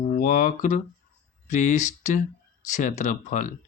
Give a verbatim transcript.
वक्र पृष्ठ क्षेत्रफल